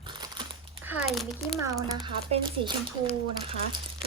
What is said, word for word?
ไข่มิกกี้เมาส์นะคะเป็นสีชมพูนะคะ